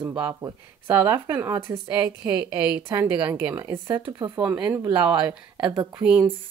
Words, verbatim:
Zimbabwe. South African artist aka Thandeka Ngema is set to perform in Bulawayo at the Queen's